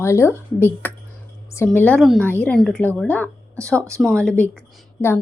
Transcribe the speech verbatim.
small big similar ఉన్నాయి రెండిట్లో కూడా సో స్మాల్ బిగ్ దాని